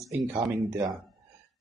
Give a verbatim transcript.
incoming there.